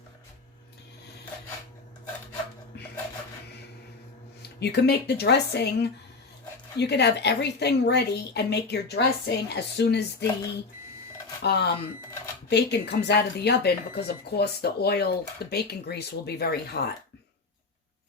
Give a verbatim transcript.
You can make the dressing, you could have everything ready and make your dressing as soon as the um, bacon comes out of the oven, because of course the oil, the bacon grease will be very hot.